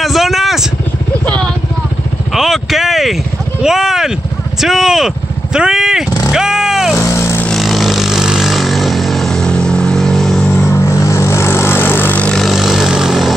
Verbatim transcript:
¿Las donas? Ok. One, two, three, go!